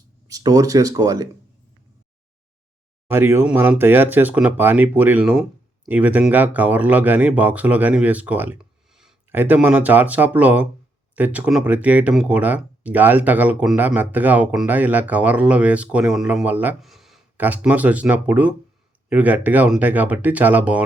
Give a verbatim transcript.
Store చేసుకోవాలి. మరియు మనం తయారు చేసుకున్న పానీపూరీలను ఈ విధంగా కవర్లో కానీ బాక్స్లో కానీ వేసుకోవాలి. అయితే మన చాట్ షాప్లో తెచ్చుకున్న ప్రతి ఐటెం కూడా గాలి తగలకుండా మెత్తగా అవ్వకుండా ఇలా కవర్లో వేసుకొని ఉండడం వల్ల కస్టమర్స్ వచ్చినప్పుడు ఇవి గట్టిగా ఉంటాయి కాబట్టి చాలా బాగుంటుంది.